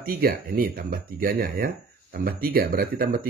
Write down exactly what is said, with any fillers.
tiga. Ini tambah tiganya ya. Tambah tiga, berarti tambah tiga.